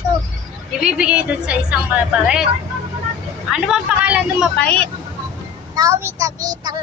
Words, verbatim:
ibibigay dun sa isang mabait. Ano bang pangalan ng mabait? Tawi Tabitang